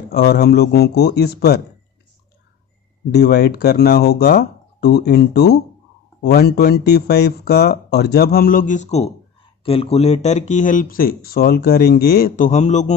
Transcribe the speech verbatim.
और हम लोगों को इस पर डिवाइड करना होगा two into one twenty five का। और जब हम लोग इसको कैलकुलेटर की हेल्प से सॉल्व करेंगे तो हम लोगों